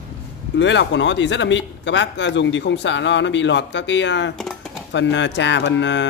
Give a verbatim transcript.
Lưới lọc của nó thì rất là mịn, các bác dùng thì không sợ nó nó bị lọt các cái phần trà, phần